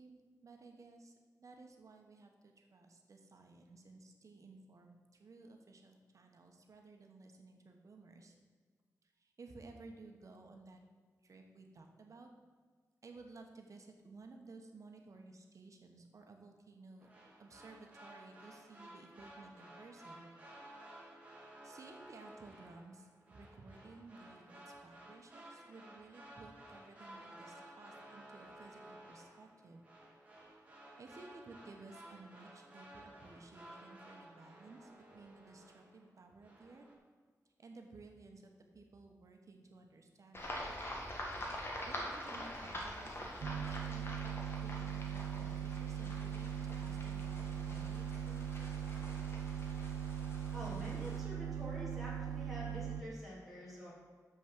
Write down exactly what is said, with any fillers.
But I guess that is why we have to trust the science and stay informed through official channels rather than listening to rumors. If we ever do go on that trip we talked about, I would love to visit one of those monitoring stations or a volcano observatory to see the equipment in person. Seeing the actual drums recording the its vibrations would really put everything we discussed into a physical perspective. I think it would give us a much deeper appreciation for the balance between the destructive power of the earth and the brilliance of the people working to understand it. It would be fun to imagine sitting there with pictures and reading to ask them about their experiences. Oh, many observatories actually have visitor centers or